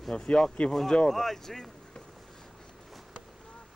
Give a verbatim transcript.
No, Fiocchi, buongiorno. Vai, Jim.